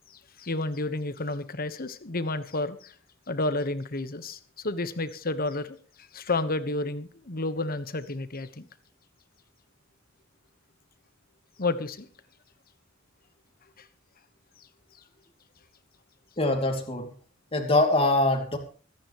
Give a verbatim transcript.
Even during economic crisis, demand for a dollar increases. So this makes the dollar stronger during global uncertainty, I think. What do you think? Yeah, that's good. A do- uh, do-